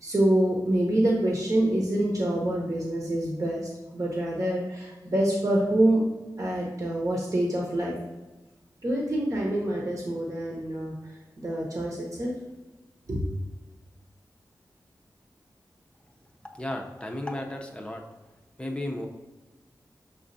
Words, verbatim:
So maybe the question isn't job or business is best, but rather best for whom at uh, what stage of life. Do you think timing matters more than uh, the choice itself? Yeah, timing matters a lot. Maybe mo-